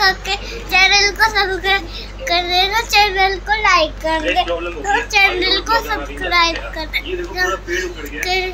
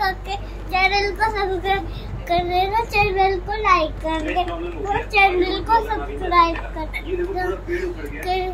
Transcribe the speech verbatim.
channel को subscribe कर देना, चैनल को लाइक कर दे, चैनल को सब्सक्राइब कर